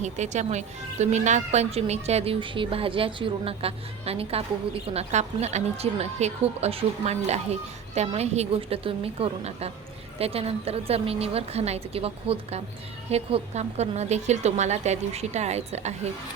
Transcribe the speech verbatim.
त्याच्यामुळे तुम्ही नागपंचमीच्या दिवशी भाज्या चिरू नका आणि कापू देऊ नका. कापणं आणि चिरणं हे खूप अशुभ मानलं आहे, त्यामुळे ही गोष्ट तुम्ही करू नका. त्याच्यानंतर जमिनीवर खणायचं किंवा खोदकाम, हे खोदकाम करणं देखील तुम्हाला त्या दिवशी टाळायचं आहे.